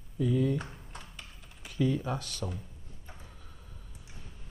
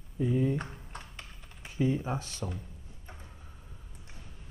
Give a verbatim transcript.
e criação.